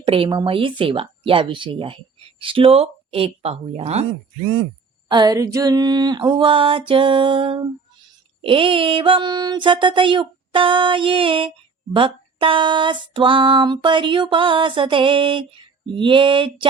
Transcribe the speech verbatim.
प्रेममयी सेवा याविषयी आहे. श्लोक एक पाहूया. अर्जुन उवाच एवं सततयुक्ता ये भक्तास्त्वां पर्युपासते ये